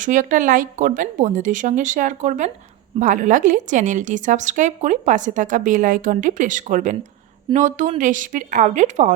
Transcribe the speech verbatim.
অবশ্যই একটা লাইক করবেন, বন্ধুদের সঙ্গে শেয়ার করবেন। ভালো লাগলে চ্যানেলটি সাবস্ক্রাইব করে পাশে থাকা বেল আইকনটি প্রেস করবেন নতুন রেসিপির আপডেট পাওয়ার